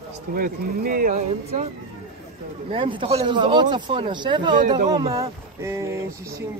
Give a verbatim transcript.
זאת אומרת, מהאמצע? מהאמצע אתה יכול לזוז או צפונה, שבע או דרומה, שישים